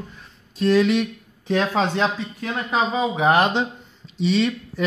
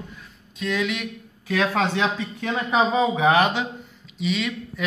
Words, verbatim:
que ele quer fazer a pequena cavalgada e